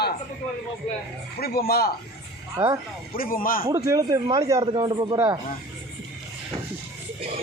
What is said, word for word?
பிடிப்போமா ஆ பிடிப்போமா பிடிச்சி இழுத்து மாணிக்காரத்துக்கு வந்துட்டு போகிற